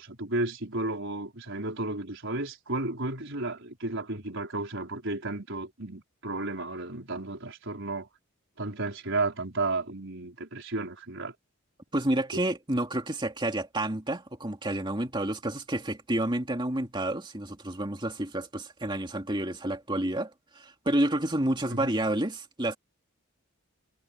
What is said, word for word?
O sea, tú que eres psicólogo, sabiendo todo lo que tú sabes, ¿cuál, cuál crees la, que es la principal causa de por qué hay tanto mm, problema ahora, tanto trastorno, tanta ansiedad, tanta mm, depresión en general? Pues mira que no creo que sea que haya tanta o como que hayan aumentado los casos que efectivamente han aumentado, si nosotros vemos las cifras pues en años anteriores a la actualidad, pero yo creo que son muchas Ujú. variables las